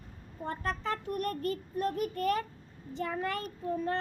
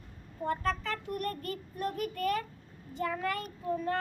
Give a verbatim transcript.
পতাকা তুলে বিপ্লবীদের জানাই প্রণাম।